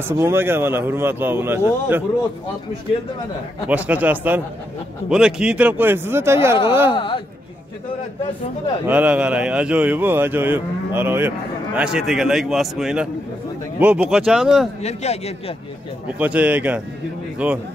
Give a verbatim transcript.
Nasıl bulmagan mana hurmatli obunachi. O, bros oltmish keldi mana. Boshqachasidan. Buni kiyintirib qo'yasiz-ku tayyor qilib. Ketaveradi-da sutida. Mana qarang, ajoyib bu, ajoyib. Aroyib. Mana shu yerga like bosib qo'yinglar. Bu buqachami? Erkak, erkak, erkak. Buqacha ekan. Zo'r.